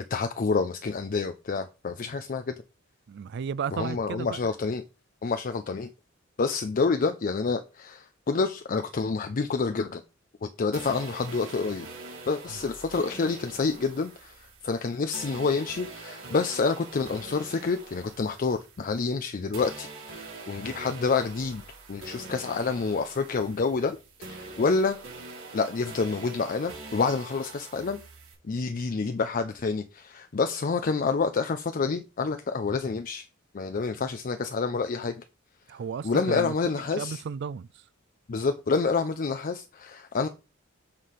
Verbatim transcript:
اتحاد كوره وماسكين انديه وبتاع، فمفيش حاجه اسمها كده. ما هي بقى طلعت هم كده هم بقى. عشان غلطانين، هم عشان غلطانين. بس الدوري ده يعني انا، كولر انا كنت من محبين كولر جدا، وكنت بدافع عنه لحد وقت قريب. بس الفتره الاخيره دي كان سيء جدا، فانا كان نفسي ان هو يمشي. بس انا كنت من انصار فكره، يعني كنت محتار هل يمشي دلوقتي ونجيب حد بقى جديد ونشوف كاس عالم وافريقيا والجو ده، ولا لا يفضل موجود معانا وبعد ما نخلص كاس عالم يجي نجيب بقى حد تاني. بس هو كان مع الوقت اخر فتره دي قال لك لا هو لازم يمشي، ما ده ما ينفعش سنه كاس عالم ولا اي حاجه. هو اصلا ولما قالوا كان عماد ماشي قبل النحاس، سان داونز. بالظبط ولما قالوا عماد النحاس انا